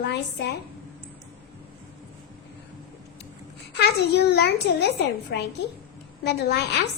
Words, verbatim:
I said. How did you learn to listen, Frankie? Madeline asked.